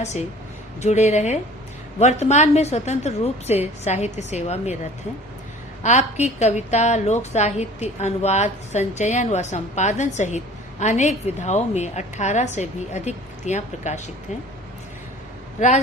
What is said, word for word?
से जुड़े रहे। वर्तमान में स्वतंत्र रूप से साहित्य सेवा में रत हैं। आपकी कविता, लोक साहित्य, अनुवाद, संचयन व संपादन सहित अनेक विधाओं में अठारह से भी अधिक कृतियां प्रकाशित हैं।